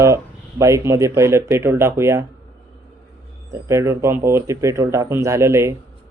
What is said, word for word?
बाईकमध्ये पहिलं पेट्रोल टाकूया. तर पेट्रोल पंपावरती पेट्रोल टाकून झालेलं आहे.